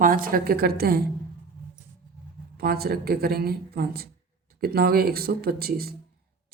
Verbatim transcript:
पाँच रख के करते हैं, पाँच रख के करेंगे पाँच, तो कितना हो गया एक सौ पच्चीस।